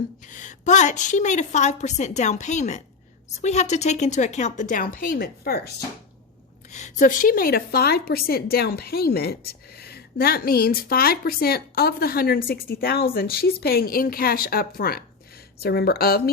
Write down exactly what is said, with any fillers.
but she made a five percent down payment. So we have to take into account the down payment first. So if she made a five percent down payment, that means five percent of the one hundred sixty thousand dollars she's paying in cash up front. So remember, of means